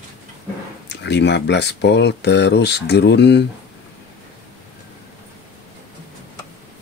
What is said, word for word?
lima belas volt, terus ground